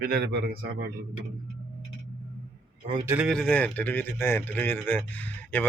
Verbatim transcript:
பின்னாடி பாருங்க சாப்பாடு இருக்கு பாருங்க. நமக்கு டெலிவரி தான் டெலிவரி தான் டெலிவரி தான்.